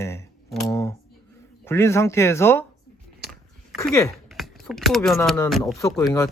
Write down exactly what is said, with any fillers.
네. 어, 굴린 상태에서 크게 속도 변화는 없었고, 그러니까